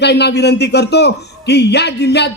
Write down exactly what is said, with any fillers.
काहींना विनंती करतो की या जिल्ह्यात